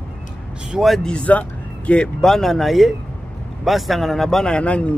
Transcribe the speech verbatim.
soi-disant que bana na ye basangana na bana ya nani